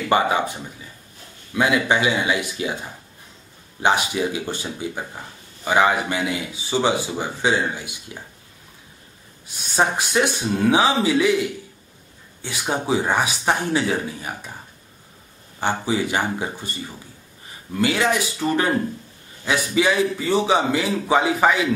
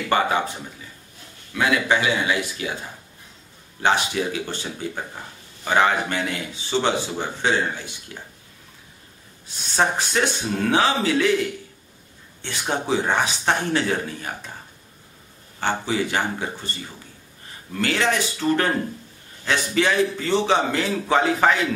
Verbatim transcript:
एक बात आप समझ लें, मैंने पहले एनालाइज किया था लास्ट ईयर के क्वेश्चन पेपर का और आज मैंने सुबह सुबह फिर एनालाइज किया। सक्सेस ना मिले इसका कोई रास्ता ही नजर नहीं आता। आपको ये जानकर खुशी होगी, मेरा student S B I P U का मेन क्वालिफाई